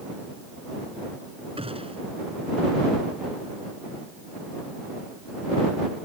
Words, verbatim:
(no speech)